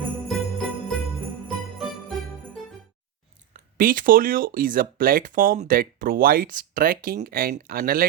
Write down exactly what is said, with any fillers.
Peachfolio is a platform that provides tracking and analytics